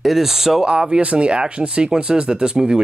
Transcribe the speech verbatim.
It is so obvious in the action sequences that this movie was